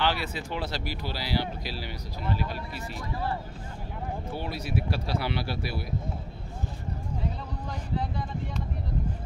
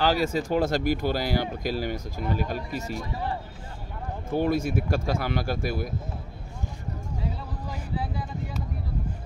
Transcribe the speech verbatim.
आगे से थोड़ा सा बीट हो रहे हैं यहाँ पर खेलने में सचिन मलिक, हल्की सी थोड़ी सी दिक्कत का सामना करते हुए।